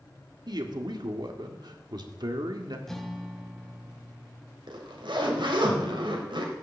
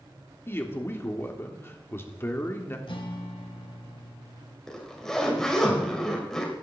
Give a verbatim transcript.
He of the weaker weapon was very narrow.